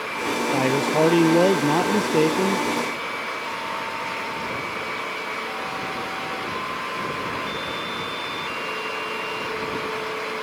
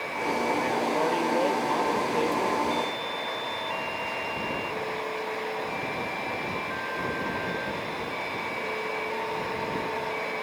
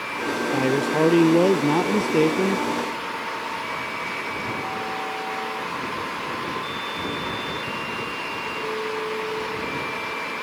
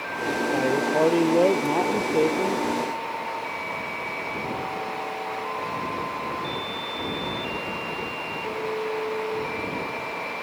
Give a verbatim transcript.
This Hardy was not mistaken.